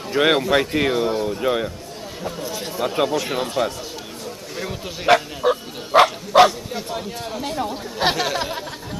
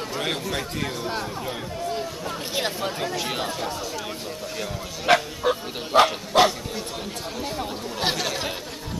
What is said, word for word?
Gioia è un paitio, Gioia, ma tua forse non fa. A me no.